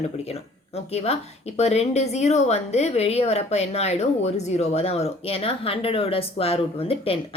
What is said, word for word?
கண்டுபிடிக்கணும். ஓகேவா? இப்போ ரெண்டு ஜீரோ வந்து வெளியே வரப்போ என்ன ஆகிடும்? ஒரு ஜீரோவாக தான் வரும். ஏன்னா ஹண்ட்ரடோட ஸ்கொயர் ரூட் வந்து டென்.